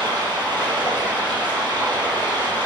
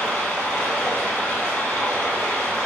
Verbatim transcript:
(no speech)